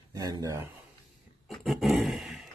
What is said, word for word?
And uh,